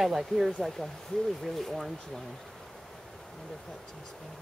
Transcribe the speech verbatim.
Like here's like a really, really orange line. I wonder if that tastes better.